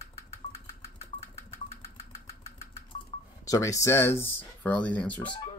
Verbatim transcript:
Survey says for all these answers.